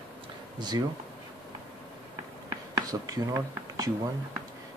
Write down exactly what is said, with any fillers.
zero. So Q naught, Q one,